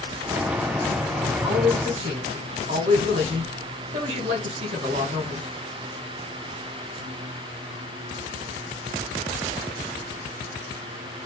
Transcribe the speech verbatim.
Always routine, always religion, those you'd like to seek of the law noble.